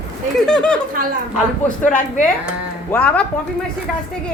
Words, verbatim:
আলু পোস্ত রাখবে। ও আবার পপি মাসির কাছ থেকে